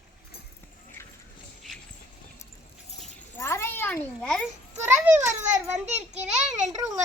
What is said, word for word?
யாரையா நீங்கள்? துறவி ஒருவர் வந்திருக்கிறேன் என்று உங்கள்